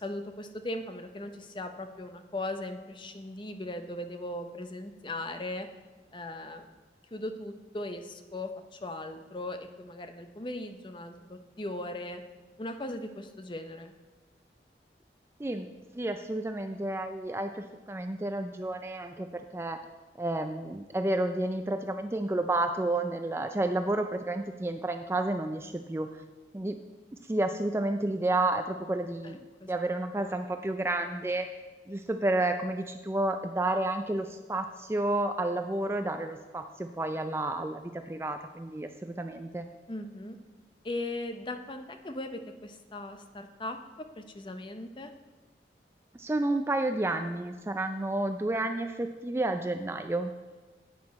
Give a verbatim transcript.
scaduto questo tempo, a meno che non ci sia proprio una cosa imprescindibile dove devo presenziare, ehm, chiudo tutto, esco, faccio altro e poi magari nel pomeriggio un altro tot di ore, una cosa di questo genere. Sì, sì, assolutamente, hai, hai perfettamente ragione, anche perché ehm, è vero, vieni praticamente inglobato nel, cioè il lavoro praticamente ti entra in casa e non esce più. Quindi sì, assolutamente l'idea è proprio quella di, Ecco, di avere una casa un po' più grande, giusto per, come dici tu, dare anche lo spazio al lavoro e dare lo spazio poi alla, alla vita privata, quindi assolutamente. Mh-mh. E da quant'è che voi avete questa startup precisamente? Sono un paio di anni, saranno due anni effettivi a gennaio.